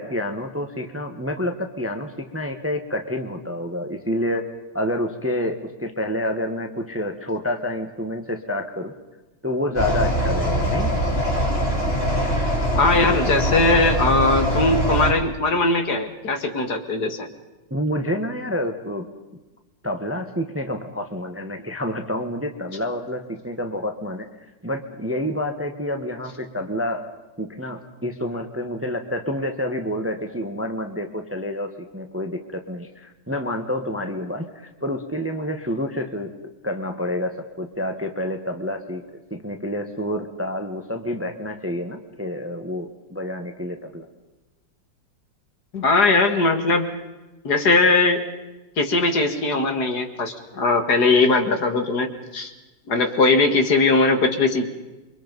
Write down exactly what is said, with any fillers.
Piano तो सीखना मेरे को लगता है पियानो सीखना एकाएक कठिन होता होगा, इसीलिए अगर उसके उसके पहले अगर मैं कुछ छोटा-सा इंस्ट्रूमेंट से स्टार्ट करूँ, तो वो ज़्यादा अच्छा रहेगा, नहीं? हाँ यार, जैसे अ, तुम तुम्हारे तुम्हारे मन में क्या है? क्या सीखना चाहते हैं जैसे? मुझे ना यार अ, तबला सीखने का बहुत मन है, मैं क्या बताऊँ मुझे तबला-वबला सीखने का बहुत मन है। बट यही बात है कि अब यहाँ पे तबला सीखना इस उम्र पे मुझे लगता है तुम जैसे अभी बोल रहे थे कि उम्र मत देखो चले जाओ सीखने कोई दिक्कत नहीं। मैं मानता हूँ तुम्हारी ये बात, पर उसके लिए मुझे शुरू से क करना पड़ेगा सब कुछ जाके पहले तबला सीख सीखने के लिए सुर, ताल वो सब भी बैठना चाहिए ना खे वो बजाने के लिए तबला। हाँ यार, मतलब जैसे किसी भी चीज की उम्र नहीं है फर्स्ट, पहले यही बात बता दूं तुम्हें। मतलब कोई भी किसी भी उम्र में कुछ भी सीख